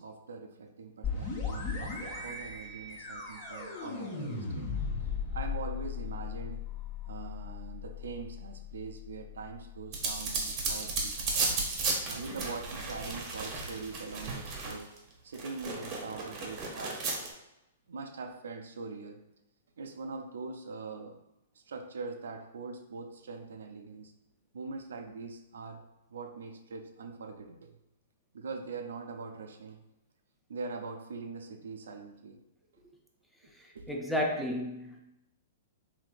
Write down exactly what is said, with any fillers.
softer reflecting pattern. I've always imagined uh, the Thames as a place where time slows down and thoughts deep. I mean, the water carrying quiet stories along the shore, sitting near the shore must have felt so real. It's one of those uh, structures that holds both strength and elegance. Moments like these are what makes trips unforgettable because they are not about rushing, they are about feeling the city silently. Exactly.